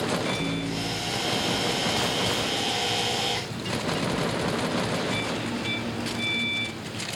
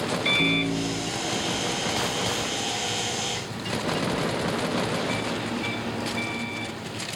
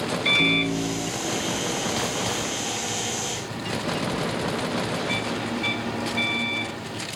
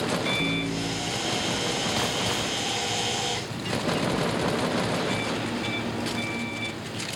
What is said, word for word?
(no speech)